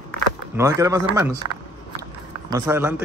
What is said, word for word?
¿No vas a querer más hermanos? Más adelante.